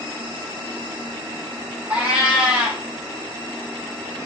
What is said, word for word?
(no speech)